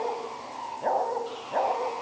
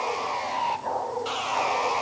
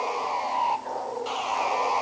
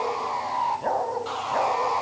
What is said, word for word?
(no speech)